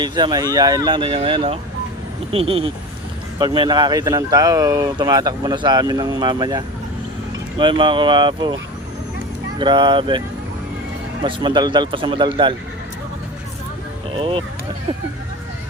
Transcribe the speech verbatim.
Isa mahihayin lang din yung ngayon, no? Pag may nakakita ng tao, tumatakbo na sa amin ng mama niya. May mga kawapo. Grabe. Mas madaldal pa sa madaldal. Oo.